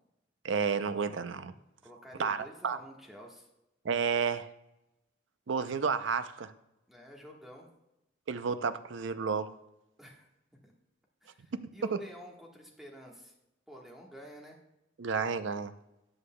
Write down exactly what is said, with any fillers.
É, não aguenta não. Colocaria Para, dois a um Chelsea. é. Golzinho do Arrasca. É, jogão. Pra ele voltar pro Cruzeiro logo. E o Leão contra o Esperance? Pô, o Leão ganha, né? Ganha, ganha.